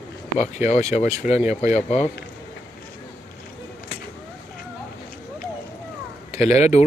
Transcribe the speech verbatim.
Bak yavaş yavaş fren yapa yapa tellere doğru